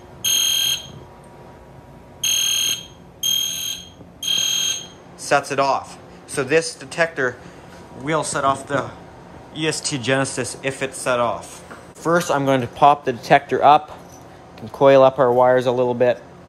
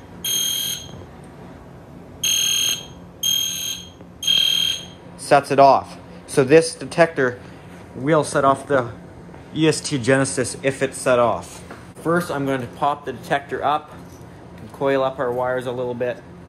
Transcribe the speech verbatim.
sets it off. So this detector will set off the E S T Genesis if it's set off. First, I'm going to pop the detector up and coil up our wires a little bit.